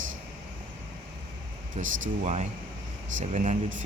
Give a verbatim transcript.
plus two y, seven hundred fifty